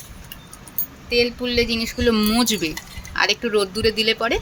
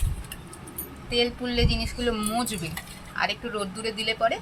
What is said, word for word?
তেল পুড়লে জিনিসগুলো মুছবে, আর একটু রোদ্দুরে দিলে পরে